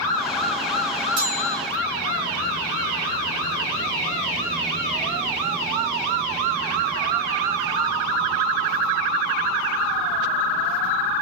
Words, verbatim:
(no speech)